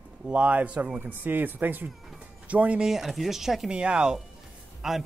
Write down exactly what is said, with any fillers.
live so everyone can see. So thanks for joining me. And if you're just checking me out, I'm